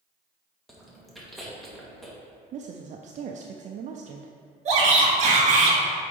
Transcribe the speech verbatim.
Missus is upstairs fixing the mustard.